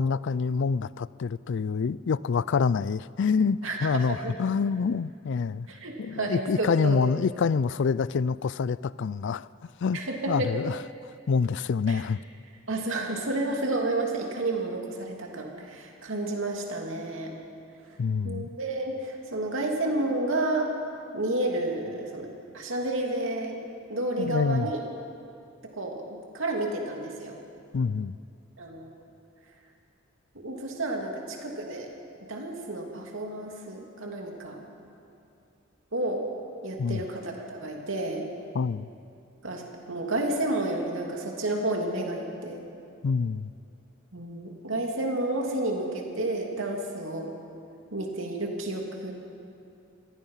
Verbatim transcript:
中に門が立ってるというよくわからないあの、ええ、い、いかにもいかにもそれだけ残された感があるもんですよね。あ、そう、それはすごい思いました。いかにも残された感感じましたね。うん、で、その凱旋門が見えるそのシャンゼリゼ通り側にね、こうから見てたんですよ。うん、あのそしたらなんか近くでダンスのパフォーマンスか何かをやってるうん、方々がいて、はい、がもう凱旋門よりなんかそっちの方に目がいって、うん、うん、凱旋門を背に向けてダンスを見ている記憶